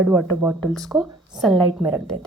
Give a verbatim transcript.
Water bottles को sunlight में रख देते हैं।